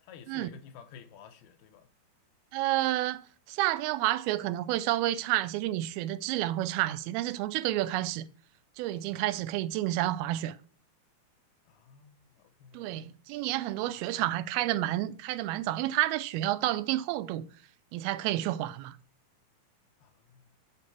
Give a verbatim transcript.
它也是有一个嗯。地方可以滑雪，对吧？呃，夏天滑雪可能会稍微差一些，就你雪的质量会差一些，但是从这个月开始就已经开始可以进山滑雪了。啊，OK OK，对，今年很多雪场还开的蛮开的蛮早，因为它的雪要到一定厚度，你才可以去滑嘛。